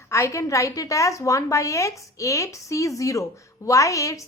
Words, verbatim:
I can write it as one by x eight c zero. Why eight